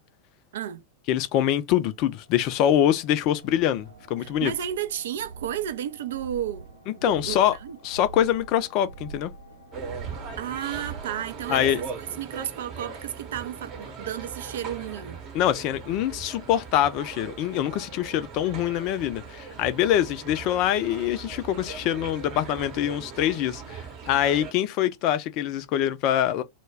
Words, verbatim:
Ah. Que eles comem tudo, tudo. Deixa só o osso e deixa o osso brilhando. Fica muito Mas bonito. ainda tinha coisa dentro do, Então, do só, crânio? só coisa microscópica, entendeu? Ah, tá. Então eram Aí, essas coisas microscópicas que estavam dando esse cheiro ruim. não, assim, era insuportável o cheiro. In- Eu nunca senti um cheiro tão ruim na minha vida. Aí, beleza, a gente deixou lá e a gente ficou com esse cheiro no departamento aí uns três dias. Aí, quem foi que tu acha que eles escolheram pra